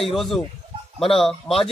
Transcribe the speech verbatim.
ఈరోజు మన మాజీ